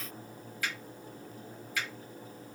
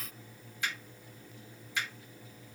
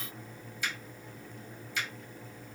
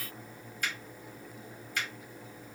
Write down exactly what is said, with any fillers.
(no speech)